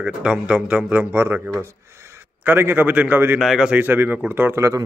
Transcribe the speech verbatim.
धम धम धम धम भर रखे बस। करेंगे कभी तो इनका भी दिन आएगा सही से। अभी मैं कुर्ता उड़ता लेता हूँ।